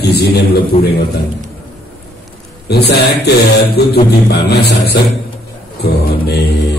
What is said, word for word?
isine mlebu ning ngoten. Wis akeh kudu dipanasak segone.